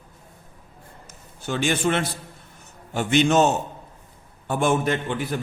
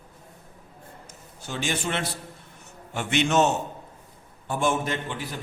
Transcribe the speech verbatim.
So dear students, uh, we know about that what is a